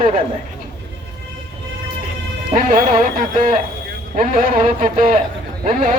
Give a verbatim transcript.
ಇಲ್ಲಿ ಹೊರ ಹೋಗುತ್ತಿದ್ದೆ ಇಲ್ಲಿ ಹೊರ ಹೋಗುತ್ತಿದ್ದೆ ಇಲ್ಲಿ